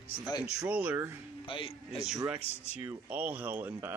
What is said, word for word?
So the I, controller I, is I, directed to all hell and back.